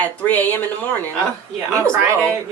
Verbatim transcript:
at three A M in the morning. Uh, yeah, on Friday.